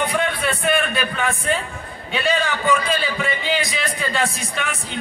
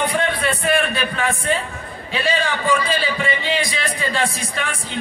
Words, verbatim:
Nos frères et sœurs déplacés et leur apporter les premiers gestes d'assistance